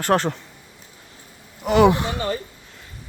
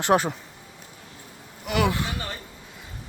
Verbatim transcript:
আসো আসো ও